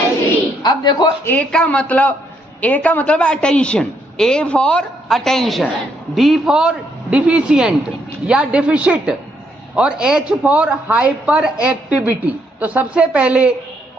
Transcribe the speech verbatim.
अब देखो ए का मतलब, ए का मतलब है attention, A for attention, D for deficient या डिफिशिट, और एच फॉर हाइपर एक्टिविटी। तो सबसे पहले